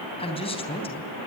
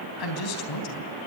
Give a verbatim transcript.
I'm just wondering.